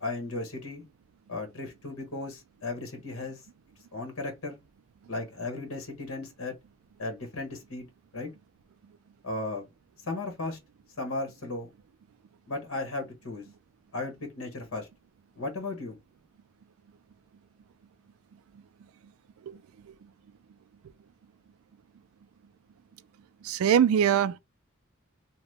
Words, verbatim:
I enjoy city uh, trips too because every city has its own character. Like everyday city runs at a different speed, right? Uh, some are fast, some are slow, but I have to choose. I would pick nature first. What about you? Same here.